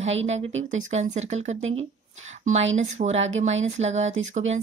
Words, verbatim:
है ही नेगेटिव, तो इसको एनसर्कल कर देंगे। माइनस फोर, आगे माइनस लगा हुआ तो इसको भी